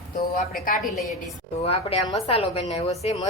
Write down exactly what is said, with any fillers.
તો આપણે કાઢી લઈએ ડીશ. તો આપણે આ મસાલો બનાવ્યો છે